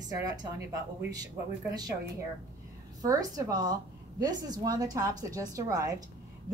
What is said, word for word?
Start out telling you about what we what we're going to show you here. First of all, this is one of the tops that just arrived.